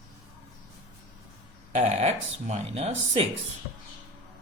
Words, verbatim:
x minus six.